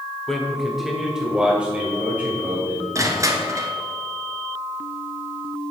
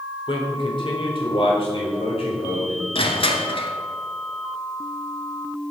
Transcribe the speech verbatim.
Quinn continued to watch the approaching boat in